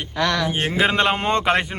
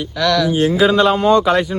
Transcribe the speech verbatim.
நீங்க எங்க இருந்தாலுமோ கலெக்ஷன்